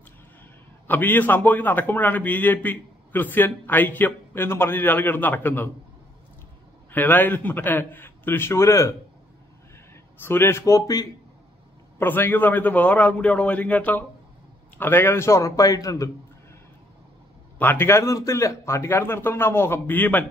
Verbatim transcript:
അപ്പൊ ഈ സംഭവം നടക്കുമ്പോഴാണ് ബി ജെ പി ക്രിസ്ത്യൻ ഐക്യം എന്നും പറഞ്ഞ് ഇയാൾ കിടന്ന് നടക്കുന്നത്. ഏതായാലും ഇവിടെ തൃശ്ശൂര് സുരേഷ് ഗോപി പ്രസംഗിക്കുന്ന സമയത്ത് വേറെ ആൾ കൂടി അവിടെ വരും കേട്ടോ. അത് ഏകദേശം ഉറപ്പായിട്ടുണ്ട്. പാർട്ടിക്കാർ നിർത്തില്ല, പാർട്ടിക്കാർ നിർത്തണം മോഹം. ഭീമൻ